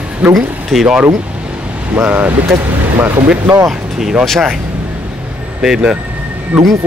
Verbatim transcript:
đúng thì đo đúng, mà biết cách mà không biết đo thì đo sai. Nên đúng